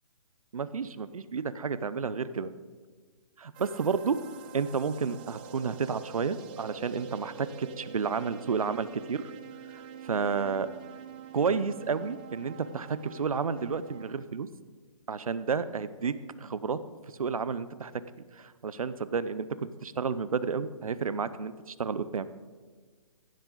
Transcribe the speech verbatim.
ما فيش ما فيش بإيدك حاجة تعملها غير كده. بس برضه أنت ممكن هتكون هتتعب شوية علشان أنت ما احتكّتش بالعمل سوق العمل كتير، فكويس أوي إن أنت بتحتك بسوق العمل دلوقتي من غير فلوس، عشان ده هيدّيك خبرات في سوق العمل اللي أنت بتحتك فيه، علشان صدّقني إن أنت كنت تشتغل من بدري أوي هيفرق معاك إن أنت تشتغل قدّام.